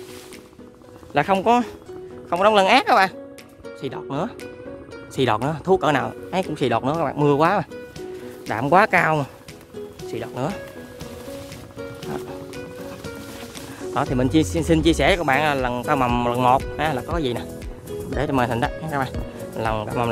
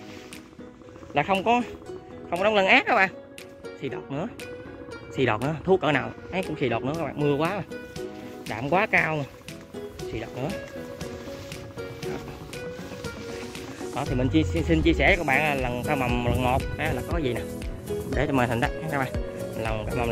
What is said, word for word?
là không có không có đóng lân ác các bạn. Xì đọt nữa, xì đọt nữa, thuốc cỡ nào ấy cũng xì đọt nữa các bạn, mưa quá mà. Đạm quá cao mà. Xì đọt nữa. Đó. Đó thì mình chia, xin, xin chia sẻ với các bạn là lần cao mầm lần một là có gì nè, để cho màn hình đó các bạn. Lần cao mầm